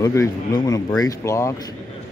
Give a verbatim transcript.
Look at these aluminum brace blocks.